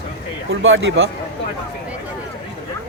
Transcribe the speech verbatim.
Full body ba?